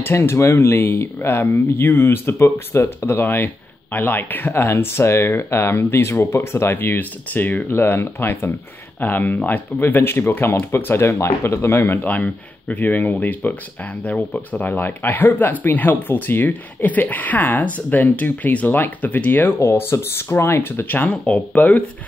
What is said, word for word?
I tend to only um, use the books that, that I, I like, and so um, these are all books that I've used to learn Python. Um, I eventually will come on to books I don't like, but at the moment I'm reviewing all these books and they're all books that I like. I hope that's been helpful to you. If it has, then do please like the video or subscribe to the channel, or both.